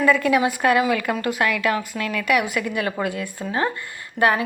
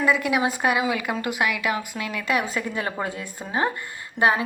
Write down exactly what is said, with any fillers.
అందరికీ నమస్కారం. Welcome to Sai talks. నేనైతే అవిసె గింజల పొడి చేస్తున్నా. దాని